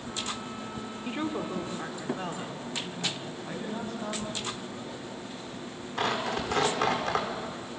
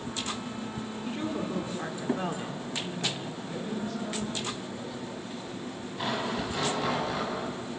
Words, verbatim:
He drove a little car to well.